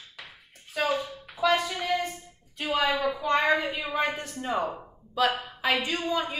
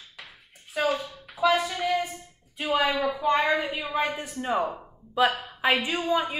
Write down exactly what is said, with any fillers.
So, question is, do I require that you write this? No. But I do want you